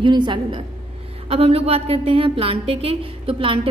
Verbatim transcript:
Unicellular. अब हम लोग बात करते हैं प्लांटे के। तो प्लांटे